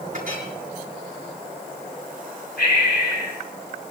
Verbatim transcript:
(no speech)